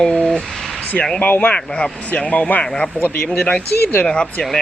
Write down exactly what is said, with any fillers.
เสียงเบามากนะครับเสียงเบามากนะครับปกติมันจะดังจี๊ดเลยนะครับเสียงแรง